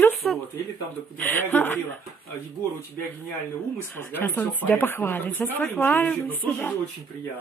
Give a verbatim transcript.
Вот. Или там, другая говорила, Егор, у тебя гениальный ум и с мозгами. Сейчас он себя похвалит, сейчас похвалит. Но тоже очень приятно.